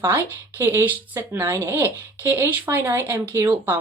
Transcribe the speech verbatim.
five K H Z nine နဲ့ K H five nine M K တို့ပါ